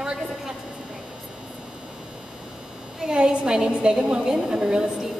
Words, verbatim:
I work as a content supervisor. Hi guys, my name is Megan Logan. I'm a real estate